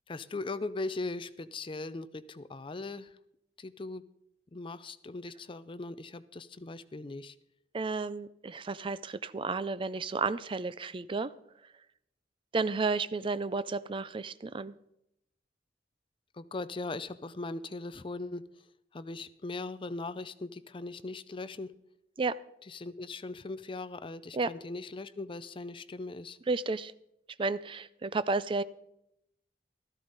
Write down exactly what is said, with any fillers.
Hast du irgendwelche speziellen Rituale, die du machst, um dich zu erinnern? Ich habe das zum Beispiel nicht. Ähm, was heißt Rituale? Wenn ich so Anfälle kriege, dann höre ich mir seine WhatsApp-Nachrichten an. Oh Gott, ja, ich habe auf meinem Telefon habe ich mehrere Nachrichten, die kann ich nicht löschen. Ja, Die sind jetzt schon fünf Jahre alt. Ich ja, kann die nicht löschen, weil's seine Stimme ist. richtig. Ich meine, mein Papa ist ja